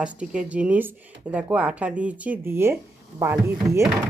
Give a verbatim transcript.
প্লাস্টিকের জিনিস দেখো আঠা দিয়েছি, দিয়ে বালি দিয়ে